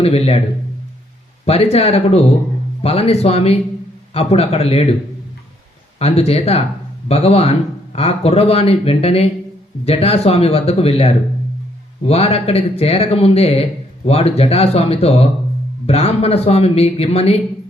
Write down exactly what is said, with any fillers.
వెళ్ళాడు. పరిచారకుడు పళనిస్వామి అప్పుడు అక్కడ లేడు. అందుచేత భగవాన్ ఆ కుర్రవాణి వెంటనే జటాస్వామి వద్దకు వెళ్ళారు. వారక్కడికి చేరకముందే వాడు జటాస్వామితో, బ్రాహ్మణ స్వామి మీ గిమ్మని